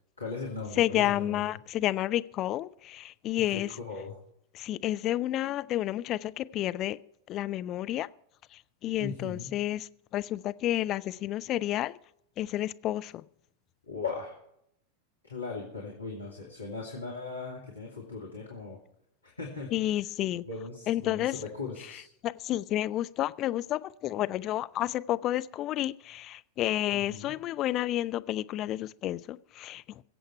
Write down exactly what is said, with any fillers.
¿Cuál es el nombre? Se ¿Cuál es el nombre? llama, se llama Recall y es, Recall. sí, es de una, de una muchacha que pierde la memoria y Ujú. entonces resulta que el asesino serial es el esposo. Wow. Claro, y pare- uy, no sé, suena, suena que tiene futuro, tiene como Y sí, buenos, buenos entonces, recursos. eh, sí, sí me gustó, me gustó porque, bueno, yo hace poco descubrí que soy Ujú. muy buena viendo películas de suspenso.